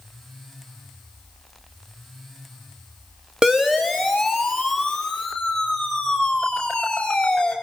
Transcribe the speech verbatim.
(no speech)